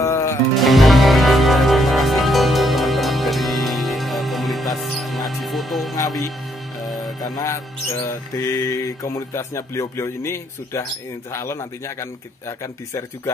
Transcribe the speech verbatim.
teman-teman dari uh, komunitas ngaji foto Ngawi, uh, karena uh, di komunitasnya beliau-beliau ini sudah insya Allah nantinya akan akan di-share juga